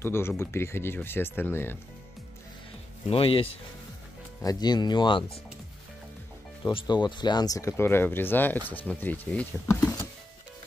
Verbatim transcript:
оттуда уже будет переходить во все остальные. Но есть один нюанс. То, что вот флянцы, которые врезаются, смотрите, видите?